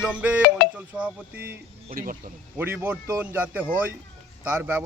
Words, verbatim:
বিলম্বে অঞ্চল সভাপতি পরিবর্তন পরিবর্তন যাতে হয় তার ব্যবস্থা